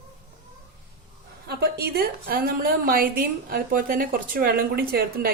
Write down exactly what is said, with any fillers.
അപ്പൊ ഇത് നമ്മൾ മൈദയും അതുപോലെ തന്നെ കുറച്ച് വെള്ളം കൂടി ചേർത്തുണ്ടാക്കി